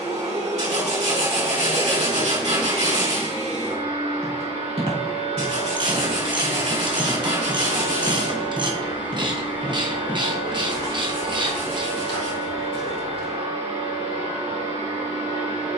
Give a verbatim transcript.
(no speech)